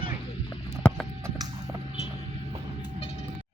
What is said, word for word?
(no speech)